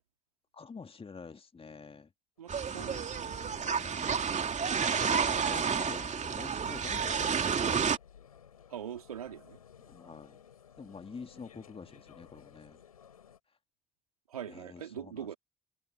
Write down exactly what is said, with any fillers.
かもしれないですね。もしかしたらあ、オーストラリアね。はい。でもまあイギリスの航空会社ですよね、これもね。はいはい。え、ど、どこ